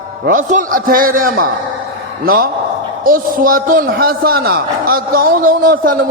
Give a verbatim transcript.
Rasul Atherema, no, Uswatun Hasana, a count on